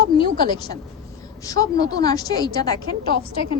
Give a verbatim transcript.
সব new collection, সব নতুন আসছে। এইটা দেখেন টপসটা এখানে